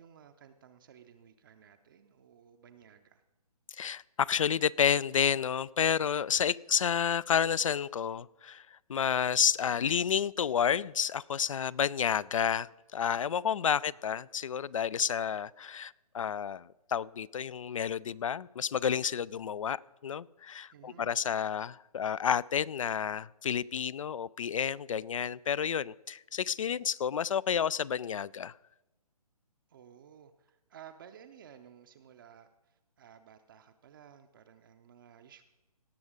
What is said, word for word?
Yung mga kantang sariling wika natin o banyaga? Actually depende 'no, pero sa ik sa karanasan ko, mas, ah, leaning towards ako sa banyaga. Ah, ewan ko kung bakit, ah, siguro dahil sa, ah, tawag dito, yung melody ba, mas magaling sila gumawa 'no, Mhm. kumpara sa, ah, atin na Filipino, O P M ganyan. Pero yun, sa experience ko mas okey ako sa banyaga. Oo. Ah, bale ano 'yan nung simula, ah, bata ka pa lang parang ang mga usu